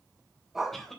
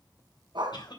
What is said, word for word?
(no speech)